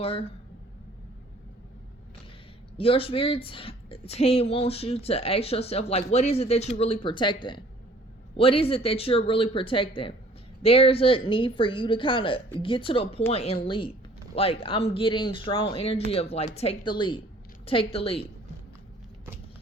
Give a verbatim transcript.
Or your spirit team wants you to ask yourself, like, what is it that you're really protecting? What is it that you're really protecting? There's a need for you to kind of get to the point and leap. Like, I'm getting strong energy of like, take the leap, take the leap.